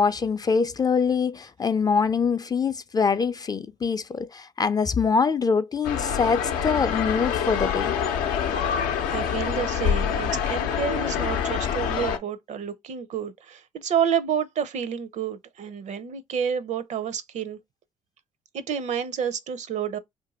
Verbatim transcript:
Washing face slowly in morning feels very fee- peaceful, and the small routine sets the mood for the day. I feel the same. And skincare is not just only about uh, looking good, it's all about uh, feeling good. And when we care about our skin, it reminds us to slow down.